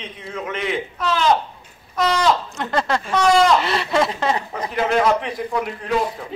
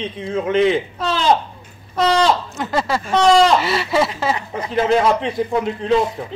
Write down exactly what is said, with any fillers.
qui hurlait « Ah ! Ah ! Ah !» parce qu'il avait râpé ses pommes de culotte.